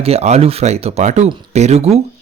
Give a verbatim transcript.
అలాగే ఆలు ఫ్రైతో పాటు పెరుగు,